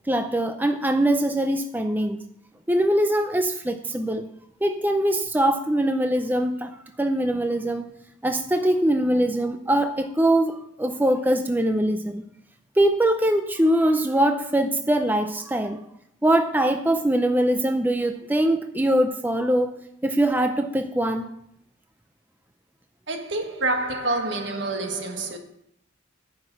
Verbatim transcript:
clutter, and unnecessary spendings. Minimalism is flexible. It can be soft minimalism, practical minimalism, aesthetic minimalism, or eco focused minimalism. People can choose what fits their lifestyle. What type of minimalism do you think you would follow if you had to pick one? I think practical minimalism suits